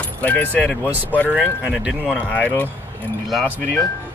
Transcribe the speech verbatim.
Like I said, it was sputtering and it didn't want to idle in the last video.